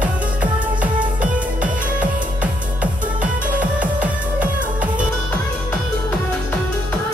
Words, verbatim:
(no speech)